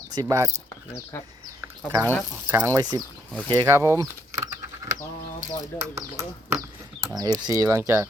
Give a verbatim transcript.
สิบบาทนะครับค้างค้างไว้สิบโอเคครับผมเอฟซีหลังจาก